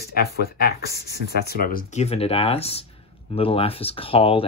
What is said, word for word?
f with x, since that's what I was given it as. Little f is called